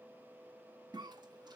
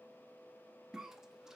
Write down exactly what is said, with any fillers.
(no speech)